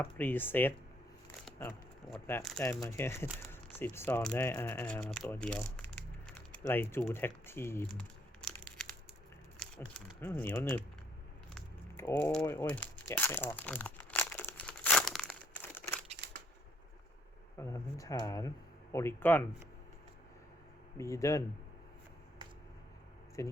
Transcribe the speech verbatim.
รีเซ็ตอ้าวหมดละได้มาแค่สิบซองได้ อาร์ อาร์ มาตัวเดียวไลจูแท็กทีมเหนียวหนึบโอ้ยโอ้ยแกะไม่ออกพลังพื้นฐานโอริกอนบีเดิล